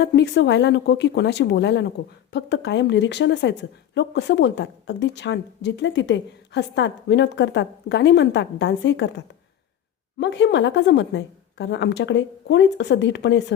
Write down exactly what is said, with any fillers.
Mix व्हायला नको की कोणाशी बोलायला नको, फक्त कायम निरीक्षण असायचं. लोक कसं बोलतात, अगदी छान, जिथले तिथे हसतात, विनोद करतात, गाणी म्हणतात, डान्सही करतात. मग हे मला का जमत नाही? कारण आमच्याकडे कोणीच असं धीटपणे